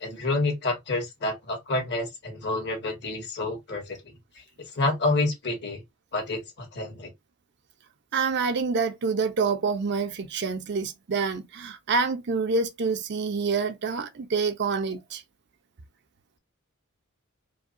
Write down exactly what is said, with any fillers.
and Rooney captures that awkwardness and vulnerability so perfectly. It's not always pretty, but it's authentic. I'm adding that to the top of my fictions list then. I am curious to see her ta- take on it.